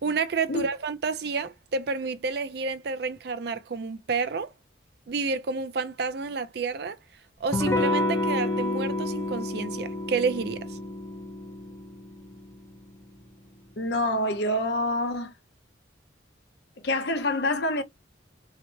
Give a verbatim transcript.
Una criatura de fantasía te permite elegir entre reencarnar como un perro, vivir como un fantasma en la tierra o simplemente quedarte muerto sin conciencia. ¿Qué elegirías? No, yo... ¿Qué hace el fantasma?